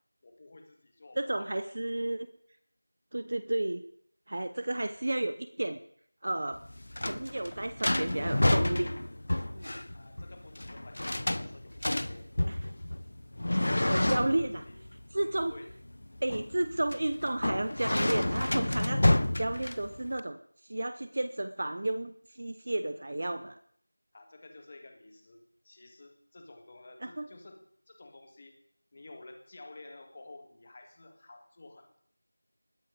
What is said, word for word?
我不会自己做这种还是对对对，还这个还是要有一点呃朋友在身边比较有动力。啊、呃，这个不只是朋友，而是有教练。有教练啊，自重。哎，自重运动还要教练，那通常要请教练都是那种需要去健身房用器械的才要嘛。啊，这个就是一个迷思。其实这种东西，这就是这种东西，你有了教练了过后，你还是好做很多。